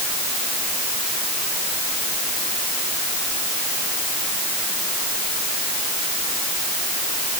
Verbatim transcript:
(no speech)